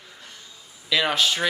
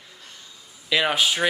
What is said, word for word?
in Australia.